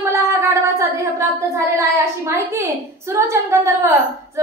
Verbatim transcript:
मला हा गाढवाचा देह प्राप्त झालेला आहे अशी माहिती सुरोचन गंधर्व